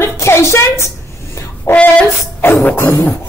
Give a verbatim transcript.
notifications, or else I will kill you.